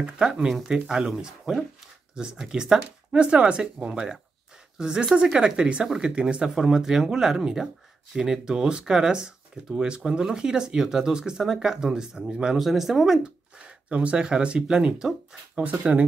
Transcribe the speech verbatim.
exactamente a lo mismo. Bueno, entonces aquí está nuestra base bomba de agua. Entonces esta se caracteriza porque tiene esta forma triangular, mira, tiene dos caras que tú ves cuando lo giras y otras dos que están acá donde están mis manos en este momento. Vamos a dejar así planito. Vamos a tener en